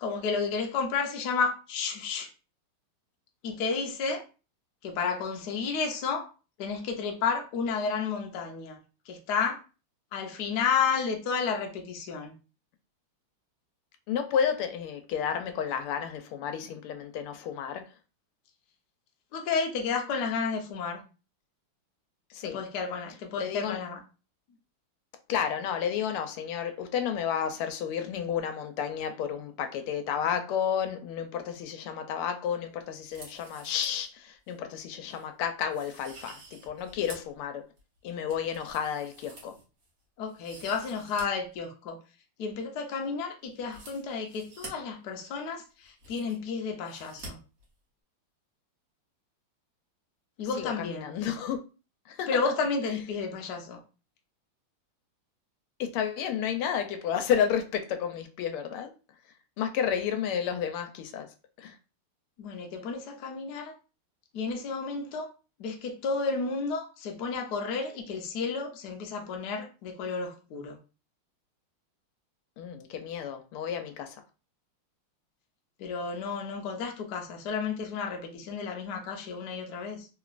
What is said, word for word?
como que lo que querés comprar se llama shush. Y te dice que para conseguir eso tenés que trepar una gran montaña, que está al final de toda la repetición. ¿No puedo eh, quedarme con las ganas de fumar y simplemente no fumar? Ok, te quedás con las ganas de fumar. Sí. Te podés quedar con las, te podés quedar con la mano. Claro, no, le digo no, señor, usted no me va a hacer subir ninguna montaña por un paquete de tabaco, no importa si se llama tabaco, no importa si se llama shh, no importa si se llama caca o alfalfa. Tipo, no quiero fumar y me voy enojada del kiosco. Ok, te vas enojada del kiosco y empezás a caminar y te das cuenta de que todas las personas tienen pies de payaso. Y vos Sigo también. Caminando. Pero vos también tenés pies de payaso. Está bien, no hay nada que pueda hacer al respecto con mis pies, ¿verdad? Más que reírme de los demás, quizás. Bueno, y te pones a caminar y en ese momento ves que todo el mundo se pone a correr y que el cielo se empieza a poner de color oscuro. Mm, qué miedo, me voy a mi casa. Pero no, no encontrás tu casa, solamente es una repetición de la misma calle una y otra vez.